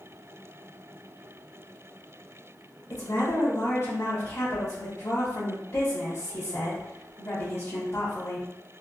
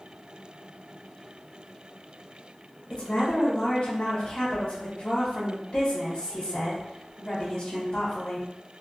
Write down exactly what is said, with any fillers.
It's rather a large amount of capital to withdraw from the business, he said, rubbing his chin thoughtfully.